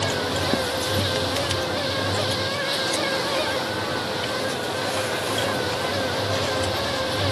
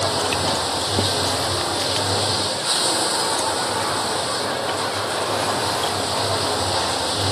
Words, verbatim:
(no speech)